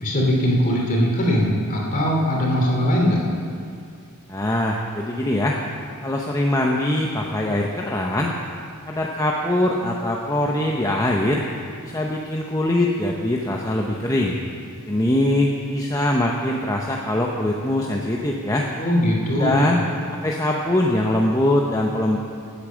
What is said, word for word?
Bisa bikin kulit jadi kering atau ada masalah lain nggak? Nah, jadi gini ya, kalau sering mandi pakai air keran, kadar kapur atau klorin di air bisa bikin kulit jadi terasa lebih kering. Ini bisa makin terasa kalau kulitmu sensitif ya. Oh gitu. Dan pakai sabun yang lembut dan pelem-